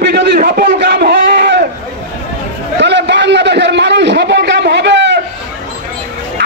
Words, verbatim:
যদি সফল কাম হয় তাহলে বাংলাদেশের মানুষ সফল কাম হবে।